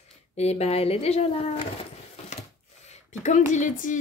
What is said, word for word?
Et bah elle est déjà là. Puis comme dit Letty,